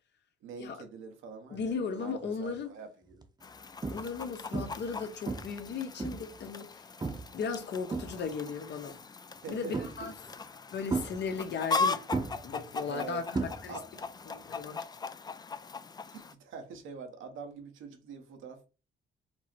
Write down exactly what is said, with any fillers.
Maine ya, kedileri falan var. Biliyorum ya, ama onların onların ama suratları da çok büyüdüğü için biraz korkutucu da geliyor bana. Bir de biraz daha böyle sinirli, gergin bakıyorlar. Daha karakteristik bakıyorlar. Bir tane şey vardı. Adam gibi çocuk diye bir fotoğraf